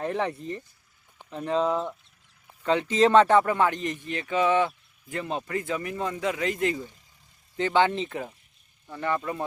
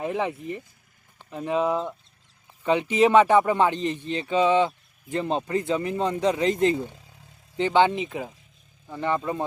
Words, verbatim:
આવેલા છીએ અને કલ્ટી એ માટે આપણે મારીએ છીએ કે જે મફળી જમીનમાં અંદર રહી ગઈ હોય તે બહાર નીકળે અને આપણે